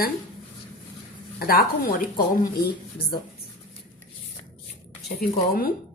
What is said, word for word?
ادعكم واوريك قوامهم ايه بالظبط. شايفين قوامه؟